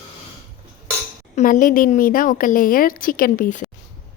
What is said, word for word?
మళ్ళీ దీని మీద ఒక లేయర్ చికెన్ పీస్.